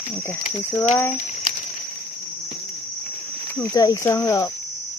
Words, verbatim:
นี่จ้ะสวยๆนี่จะอีกสองรอบ